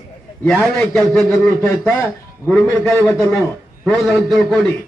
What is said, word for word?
ಯಾವೇ ಕೆಲಸ ನಿರ್ವಹಿಸ್ತಾ ಗುರುಮಿಡ್ಕಲ್ ಇವತ್ತು ನಾವು ಕ್ಲೋಸ್ ಅಂತ ತಿಳ್ಕೊಂಡು